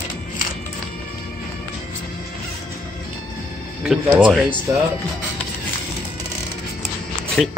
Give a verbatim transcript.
Good Ooh, that's boy. Spaced up. Okay.